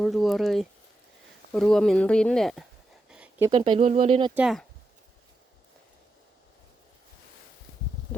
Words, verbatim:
รัวเลยรัวเหม็นริ้นเนี่ยเก็บกันไปรัวๆเลยเนาะจ้า